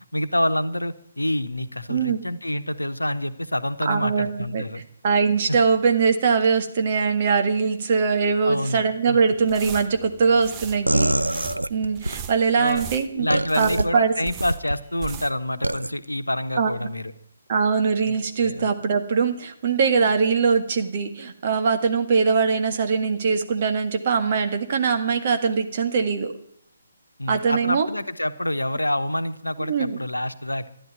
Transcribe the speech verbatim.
మిగతా వాళ్ళందరూ "ఏయ్! నీకసలు హ్మ్. నెట్ అంటే ఏంటో తెలుసా?" అని చెప్పేసి అదంతగా అవునండి. మాట్లాడుకుంటుంటారు. ఆ ఇన్‌స్టా ఓపెన్ చేస్తే అవే వస్తున్నాయండి. ఆ రీల్స్ ఏవో అవును. సడెన్‌గా పెడుతున్నారు. ఈ మధ్య కొత్తగా వస్తున్నాయి. హ్మ్. వాళ్ళెలా సో, అంటే ఆహ్, ఇలాంటివన్నీ కూడా పర్స్ టైమ్ పాస్ చేస్తూ ఉంటారనమాట. కొంచెం ఈ పరంగా ఆ! కూడా మీరు. అవును. రీల్స్ చూస్తూ యాహ్! అప్పుడప్పుడు ఉంటాయి గదా! ఆ రీల్‌లో వచ్చిద్ది. ఆహ్, అతను పేదవాడైనా సరే నేను చేసుకుంటాను అని చెప్పి ఆ అమ్మాయి అంటది. కానీ ఆ అమ్మాయికి అతను రిచ్ అని తెలీదు. హ్మ్. అతను అతనేమో అప్పటిదాకా చెప్పడు. ఎవరు అవమానించినా కూడా హ్మ్. చెప్పడు లాస్ట్ దాకా.